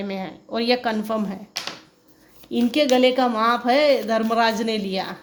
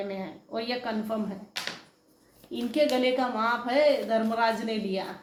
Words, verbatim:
में है और ये कंफर्म है। इनके गले का माप है धर्मराज ने लिया।